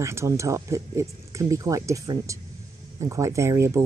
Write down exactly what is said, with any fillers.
that on top. It, it can be quite different and quite variable.